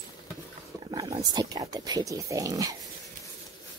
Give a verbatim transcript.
Come on, let's take out the pretty thing.